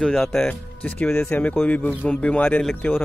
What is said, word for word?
हो जाता है, जिसकी वजह से हमें कोई भी बीमारियां नहीं लगती और